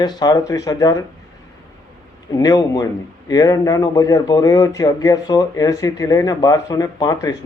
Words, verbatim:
સાડત્રીસ હજાર નેવું મણની. એરંડાનો બજાર ભાવ રહ્યો છે અગિયારસો એંશીથી લઈને બારસો ને પાંત્રીસ